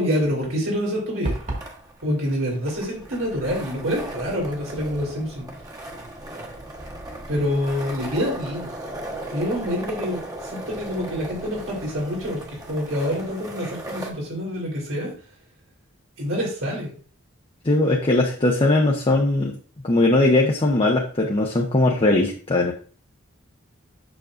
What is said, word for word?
Ya, pero ¿por qué hicieron esa estupidez? Como que de verdad se siente natural. Lo cual es raro porque sale como los Simpsons. Pero le queda bien. Y es un momento que siento que como que la gente no enfatiza mucho porque es como que ahora tratan de hacer como situaciones de lo que sea y no les sale. Sí, es que las situaciones no son, como yo no diría que son malas, pero no son como realistas.